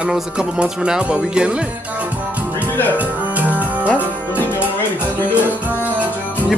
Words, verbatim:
I know it's a couple months from now, but we getting lit. Redo that. Huh? Don't leave me already. Redo it.